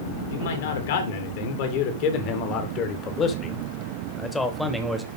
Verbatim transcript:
You might not have gotten anything, but you'd have given him a lot of dirty publicity. That's all Fleming was